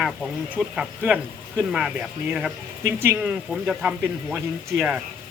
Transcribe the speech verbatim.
ของชุดขับเคลื่อนขึ้นมาแบบนี้นะครับจริงๆผมจะทำเป็นหัวหินเจีย